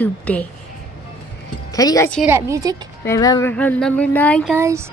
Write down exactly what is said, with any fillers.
Day. Can you guys hear that music? Remember from number nine, guys?